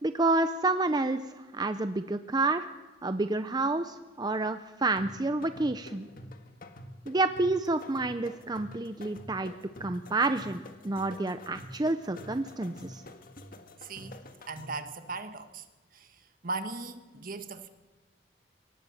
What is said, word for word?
because someone else has a bigger car, a bigger house, or a fancier vacation. Their peace of mind is completely tied to comparison, not their actual circumstances. See, and that's the paradox. Money gives the